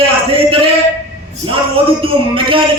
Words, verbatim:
ಸ್ನೇಹಿತರೆ, ನಾವು ಓದಿದ್ದು ಮೆಕ್ಯಾನಿಕಲ್